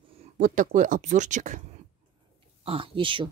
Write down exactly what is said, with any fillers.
Вот такой обзорчик. А, еще